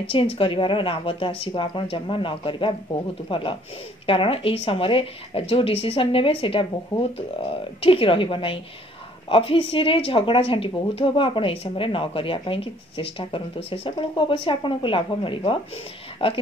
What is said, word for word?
Change करिवार नावत आसीबो आपण जम्मा न करिबा बहुत भल कारण एई समय जो डिसीजन नेबे सेटा बहुत ठीक रहिबो नाही ऑफिस रे झगड़ा झांटी बहुत होबो आपण एई समय न करिया पई कि चेष्टा करंतु से सब लोग अवश्य आपण को लाभ मिलिबो।